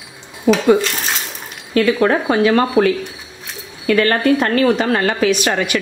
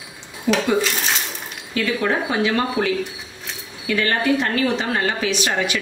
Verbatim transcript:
உப்பு, இது கூட கொஞ்சமாக புளி, இது எல்லாத்தையும் தண்ணி ஊற்றாமல் நல்லா பேஸ்ட் அரைச்சி